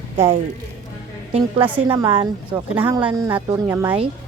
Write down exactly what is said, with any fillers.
Kay ting klase naman, so kinahanglan naton nga may